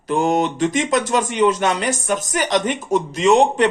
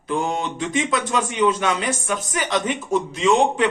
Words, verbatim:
तो द्वितीय पंचवर्षीय योजना में सबसे अधिक उद्योग पे